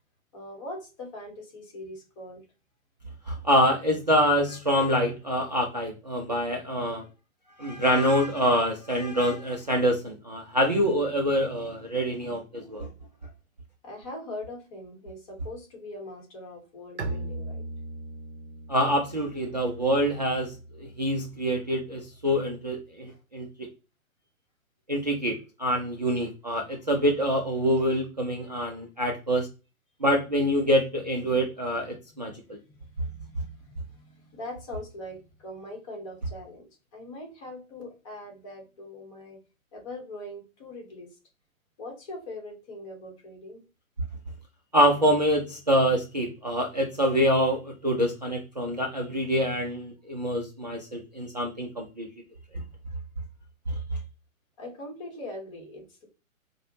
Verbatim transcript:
Uh, what's the fantasy series called? Uh, is the Stormlight uh, Archive uh, by uh, Branod uh, Sandron- uh, Sanderson. Uh, have you ever uh, read any of his work? I have heard of him. He's supposed to be a master of world building, right? Uh, absolutely, the world has he's created is so inter- intri- intricate and unique. Uh, it's a bit uh, overwhelming and at first, but when you get into it, uh, it's magical. That sounds like uh, my kind of challenge. I might have to add that to my ever growing to read list. What's your favorite thing about reading? Uh, for me, it's the escape. Uh, it's a way of, to disconnect from the everyday and immerse myself in something completely different. I completely agree. It's